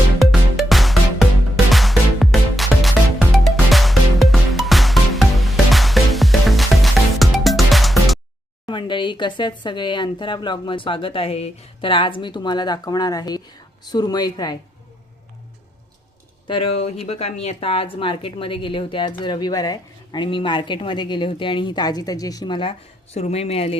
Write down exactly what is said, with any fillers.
मंडळी, कसे आहेत सगळे? अंतरा ब्लॉगमध्ये स्वागत आहे. तर आज मी तुम्हाला दाखवणार आहे सुरमई फ्राय. तर ही बघा, मी आता आज मार्केटमध्ये गेले होते. आज रविवार आहे आणि मी मार्केटमध्ये गेले होते आणि ही ताजी ताजी अशी मला सुरमई मिळाली.